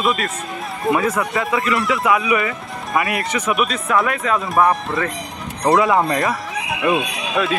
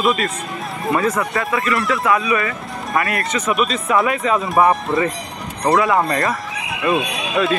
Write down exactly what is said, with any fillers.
सदोतीस म्हणजे सत्याहत्तर किलोमीटर चाललो आहे आणि एकशे सदोतीस चालायचं आहे अजून. बाप रे, एवढा लांब आहे का? हो